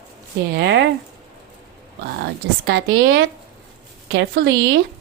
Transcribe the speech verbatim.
There. Wow, just cut it carefully.